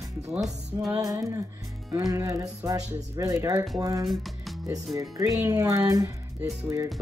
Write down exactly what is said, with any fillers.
this one. I'm gonna swatch this really dark one, this weird green one, this weird